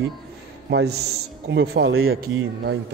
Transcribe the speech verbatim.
Mas, como eu falei aqui na